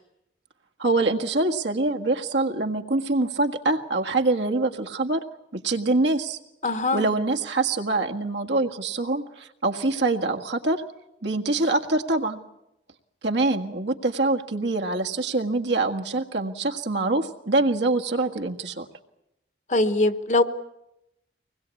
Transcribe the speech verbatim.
هو الانتشار السريع بيحصل لما يكون في مفاجأة أو حاجة غريبة في الخبر بتشد الناس، ولو أها. الناس حسوا بقى إن الموضوع يخصهم أو في فايدة أو خطر بينتشر أكتر طبعا. كمان وجود تفاعل كبير على السوشيال ميديا أو مشاركة من شخص معروف ده بيزود سرعة الانتشار. طيب لو